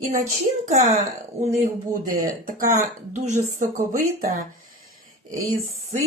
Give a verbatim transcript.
І начинка у них буде така дуже соковита, із